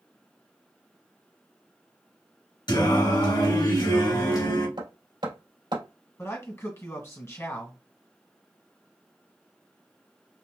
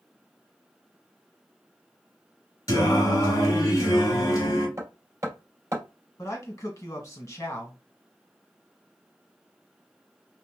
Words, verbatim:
But I can cook you up some chow.